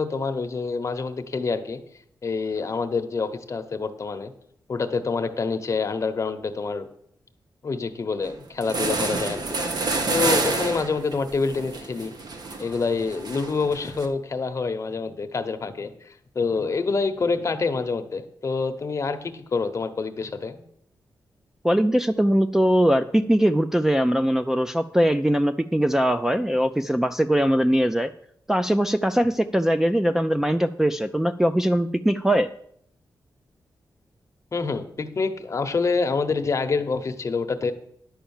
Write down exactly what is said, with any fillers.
তোমার ওই যে মাঝে মধ্যে খেলি আর কি। এই আমাদের যে অফিসটা আছে বর্তমানে, ওটাতে তোমার একটা নিচে আন্ডারগ্রাউন্ডে তোমার ওই যে কি বলে খেলাধুলা করা যায় আর কি। তো ওখানে মাঝে মধ্যে তোমার টেবিল টেনিস খেলি, এগুলাই। লুডো অবশ্য খেলা হয় মাঝে মধ্যে কাজের ফাঁকে। তো এগুলাই করে কাটে মাঝে মধ্যে। তো তুমি আর কি কি করো তোমার কলিগদের সাথে? কলিগদের সাথে মূলত আর পিকনিকে ঘুরতে যাই আমরা, মনে করো সপ্তাহে একদিন আমরা পিকনিকে যাওয়া হয়, এই অফিসের বাসে করে আমাদের নিয়ে যায়। তো আশেপাশে কাছাকাছি একটা জায়গায় যাই যাতে আমাদের মাইন্ডটা ফ্রেশ হয়। তোমরা কি অফিসে পিকনিক হয়? হুম হুম, পিকনিক আসলে আমাদের যে আগের অফিস ছিল ওটাতে